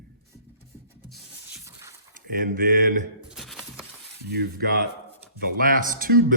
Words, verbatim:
And then you've got the last two